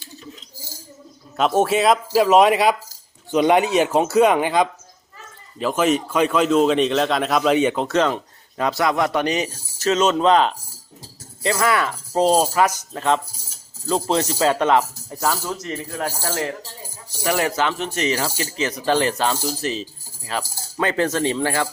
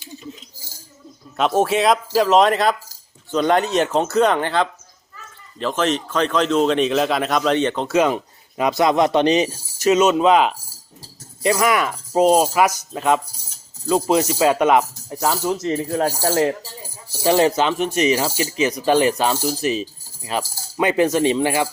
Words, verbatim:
ครับโอเคครับเรียบร้อยนะครับส่วนรายละเอียดของเครื่องนะครับเดี๋ยวค่อยค่อยค่อยดูกันอีกแล้วกันนะครับรายละเอียดของเครื่องนะครับทราบว่าตอนนี้ชื่อรุ่นว่า เอฟ ห้า Pro Plus นะครับลูกปืนสิบแปดตลับไอ้สามศูนย์สี่นี่คืออะไรสแตนเลสสแตนเลสสามศูนย์สี่นะครับเกรดสแตนเลสสามศูนย์สี่นะครับไม่เป็นสนิมนะครับ